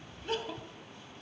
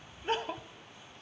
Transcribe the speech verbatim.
No.